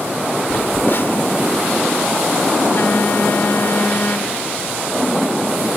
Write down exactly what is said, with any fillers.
(no speech)